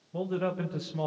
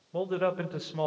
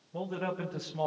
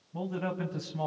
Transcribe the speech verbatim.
Fold it up into small